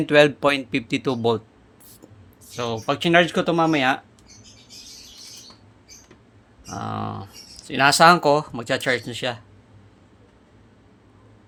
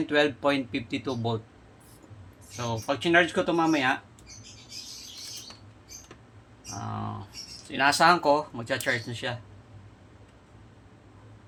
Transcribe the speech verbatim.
twelve point five two volt. So, pag chinarge ko to mamaya, uh, so inaasahan ko, magcha-charge na siya.